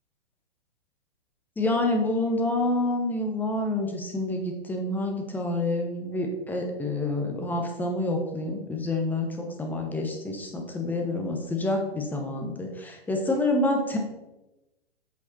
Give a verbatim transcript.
Yani bundan yıllar öncesinde gittim. Hangi tarihe bir e, e, hafızamı yoklayayım. Üzerinden çok zaman geçti. Hiç hatırlayamıyorum ama sıcak bir zamandı. Ya sanırım ben